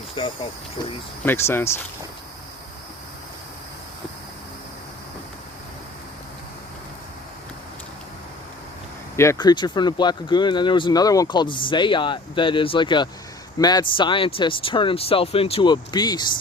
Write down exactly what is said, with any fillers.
stuff off the trees. Makes sense. Yeah, creature from the Black Lagoon. And then there was another one called Zayat that is like a mad scientist turned himself into a beast.